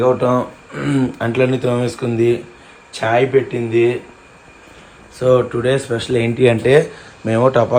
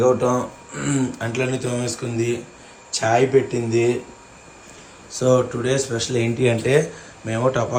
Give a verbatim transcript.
ఇవ్వటం అంట్లన్నీ తోమేసుకుంది, ఛాయ్ పెట్టింది. So today special ఏంటి అంటే మేము టపా